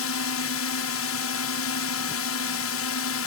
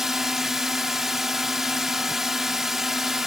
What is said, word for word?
(no speech)